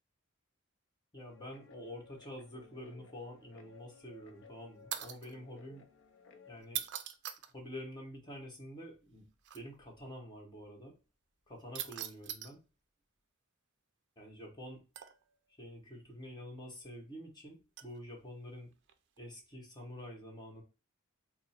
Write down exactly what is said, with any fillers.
Ya ben o ortaçağ zırhlarını falan inanılmaz seviyorum, tamam mı? Ama benim hobim, yani hobilerimden bir tanesinde benim katanam var bu arada. Katana kullanıyorum ben. Yani Japon şeyini, kültürüne inanılmaz sevdiğim için bu Japonların eski samuray zamanı